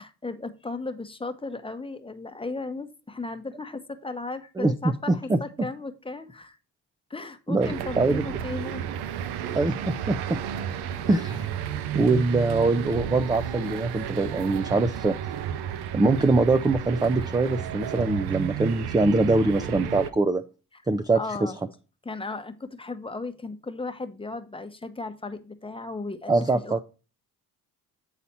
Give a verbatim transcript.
ال الطالب الشاطر أوي اللي أيوه يا مِس إحنا عندنا حصة ألعاب مش عارفة الحصة الكام والكام ممكن تاخديهم فيها. أيوه وال وال وبرضه عارفة اللي أنا كنت ب يعني مش عارف ممكن الموضوع يكون مختلف عندِك شوية، بس مثلًا لمّا كان في عندنا دوري مثلًا بتاع الكورة ده، كان بيتلعب في آه، الفسحة. كان آه، أنا كنت باحبه أوي، كان كل واحد بيقعد بقى يشجّع الفريق بتاعه آه، بتاع ويأجّل الأ